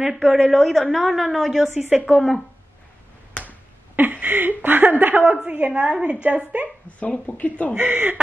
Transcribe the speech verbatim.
Por el oído. No, no, no, yo sí sé cómo. ¿Cuánta agua oxigenada me echaste? Solo poquito.